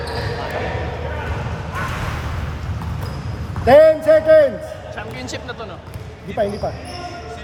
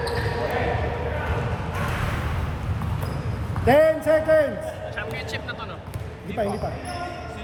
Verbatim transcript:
ten seconds. Championship na to, no? Hindi pa, hindi pa.